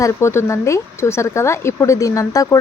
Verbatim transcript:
సరిపోతుందండి. చూసారు కదా. ఇప్పుడు దీన్నంతా కూడా